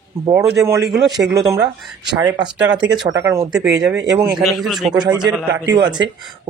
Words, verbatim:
বড় যে মলিগুলো সেগুলো তোমরা সাড়ে পাঁচ টাকা থেকে ছ টাকার মধ্যে পেয়ে যাবে এবং এখানে কিছু ছোট সাইজের প্লাটিও আছে।